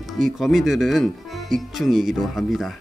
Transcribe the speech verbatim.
이 거미들은 익충이기도 합니다.